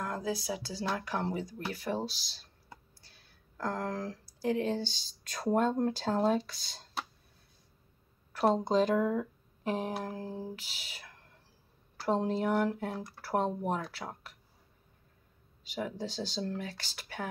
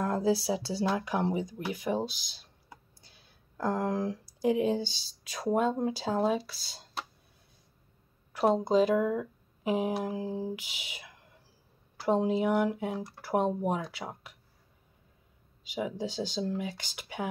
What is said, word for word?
Uh, this set does not come with refills. Um, it is twelve metallics, twelve glitter, and twelve neon, and twelve water chalk. So this is a mixed pack.